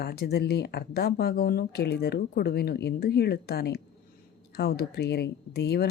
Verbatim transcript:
ರಾಜ್ಯದಲ್ಲಿ ಅರ್ಧ ಭಾಗವನ್ನು ಕೇಳಿದರೂ ಕೊಡುವೆನು ಎಂದು ಹೇಳುತ್ತಾನೆ. ಹೌದು ಪ್ರಿಯರೇ, ದೇವರ